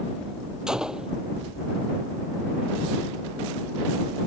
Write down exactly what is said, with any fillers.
(no speech)